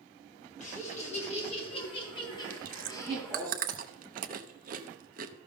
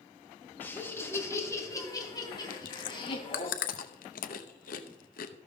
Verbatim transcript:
(no speech)